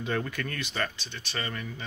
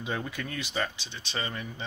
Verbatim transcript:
And uh, we can use that to determine